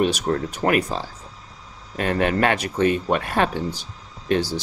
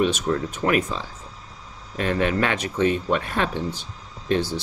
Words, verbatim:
the square root of twenty-five. And then magically what happens is this